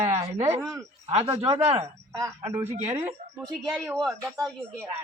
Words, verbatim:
આ તો જોતા અને ડોશી ઘેરી ડોશી ઘેરી હો જતા આવજો ઘેર